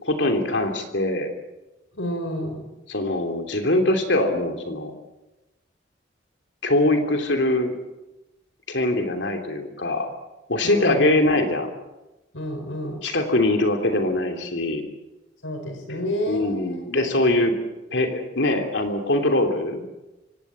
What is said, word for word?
ことに関して、うん、その自分としてはもうその教育する権利がないというか、教えてあげれないじゃん。うんうん、近くにいるわけでもないし、そうですね。うん、でそういうペ、ね、あのコントロール